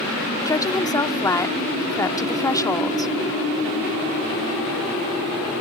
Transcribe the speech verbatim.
Stretching himself flat, he crept to the threshold.